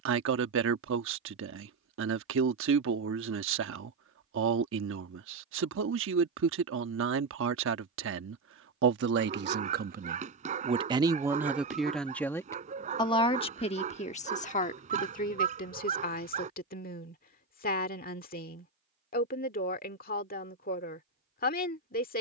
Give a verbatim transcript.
I got a better post today, and I've killed two boars and a sow, all enormous. Suppose you had put it on nine parts out of ten of the ladies in company. Would any one have appeared angelic? A large pity pierced his heart for the three victims whose eyes looked at the moon, sad and unseeing. Opened the door and called down the corridor, "Come in, they say